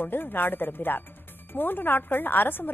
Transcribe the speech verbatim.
கொண்டு நாடு திரும்பினார். மூன்று நாட்கள் அரசுமுறை